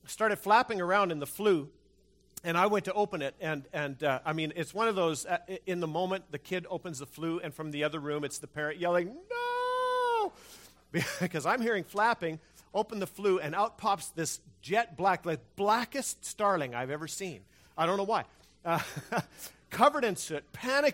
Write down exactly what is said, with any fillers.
started flapping around in the flue, and I went to open it, and, and uh, I mean, it's one of those, uh, in the moment, the kid opens the flue, and from the other room, it's the parent yelling, no! Because I'm hearing flapping, open the flue, and out pops this jet black, like blackest starling I've ever seen. I don't know why. Uh, covered in soot, panic